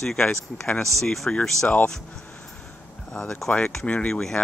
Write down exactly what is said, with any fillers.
so you guys can kind of see for yourself uh, the quiet community we have.